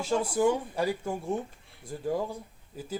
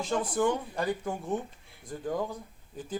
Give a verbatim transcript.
Chanson avec ton groupe The Doors était